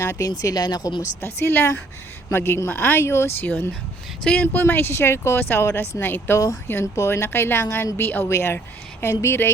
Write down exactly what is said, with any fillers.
natin sila na kumusta sila, maging maayos, yun. So yun po mai-share ko sa oras na ito, yun po na kailangan be aware and be ready